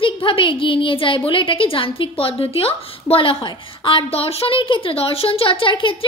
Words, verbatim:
ঠিকভাবে এগিয়ে নিয়ে যায় বলে এটাকে যান্ত্রিক পদ্ধতিও বলা হয়। আর দর্শনের ক্ষেত্রে, দর্শন চর্চার ক্ষেত্রে